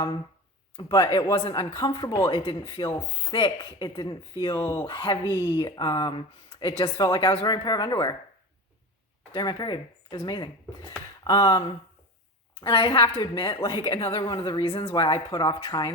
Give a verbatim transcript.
Um, but it wasn't uncomfortable. It didn't feel thick. It didn't feel heavy. Um, it just felt like I was wearing a pair of underwear during my period. It was amazing. Um, and I have to admit, like, another one of the reasons why I put off trying